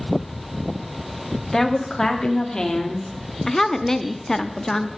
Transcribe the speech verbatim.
There was clapping of hands. I haven't many, said Uncle John.